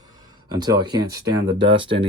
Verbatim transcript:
until I can't stand the dust anymore.